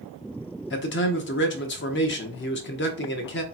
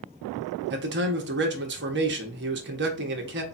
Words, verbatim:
At the time of the regiment's formation, he was conducting an academy